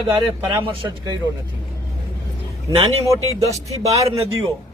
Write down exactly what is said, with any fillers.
ગારે પરામર્શ જ કર્યો નથી. નાની મોટી દસ થી બાર નદીઓ